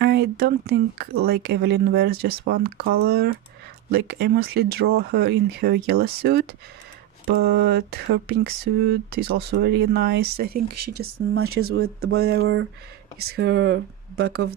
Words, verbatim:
I don't think like Evelyn wears just one color. Like I mostly draw her in her yellow suit, but her pink suit is also really nice. I think she just matches with whatever is her back of